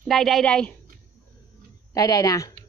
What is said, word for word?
Đây đây đây. Đây đây nè.